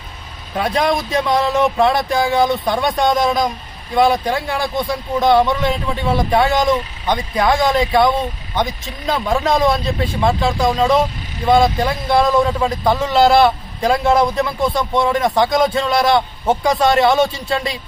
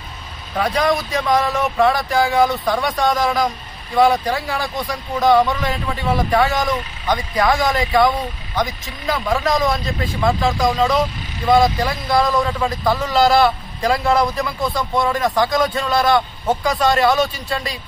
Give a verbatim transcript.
ప్రజా ఉద్యమాలలో ప్రాణత్యాగాలు సర్వసాధారణం. ఇవాళ తెలంగాణ కోసం కూడా అమరులైనటువంటి వాళ్ళ త్యాగాలు అవి త్యాగాలే కావు, అవి చిన్న మరణాలు అని చెప్పేసి మాట్లాడుతూ ఉన్నాడు. ఇవాళ తెలంగాణలో ఉన్నటువంటి తల్లులారా, తెలంగాణ ఉద్యమం కోసం పోరాడిన సకల జనులారా, ఒక్కసారి ఆలోచించండి.